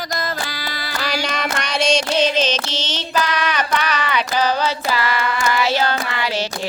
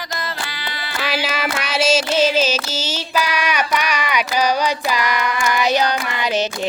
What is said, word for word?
ભગવાન મારે ઘેરે ગીતા પાઠ વચાય મારે